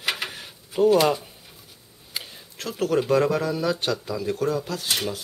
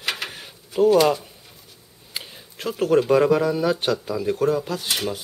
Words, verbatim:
あとはちょっとこれバラバラになっちゃったんで、これはパスします。